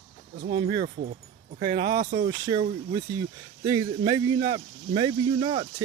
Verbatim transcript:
That's what I'm here for. Okay, and I also share with you things that maybe you're not, maybe you're not